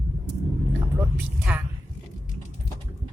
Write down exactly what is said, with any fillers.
ขับรถผิดทาง